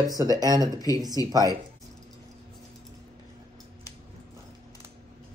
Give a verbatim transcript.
to the end of the P V C pipe.